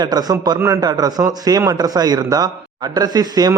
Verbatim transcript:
அட்ரஸும் permanent அட்ரஸும் same அட்ரஸாக இருந்தால் address is same